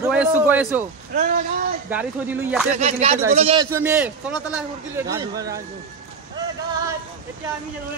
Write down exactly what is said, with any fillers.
গৈ আছো গৈ আছো গাড়ী থৈ দিলো ইয়াতে থৈ কিনে যাই আছো আমি তলা তলা হুৰ দিলে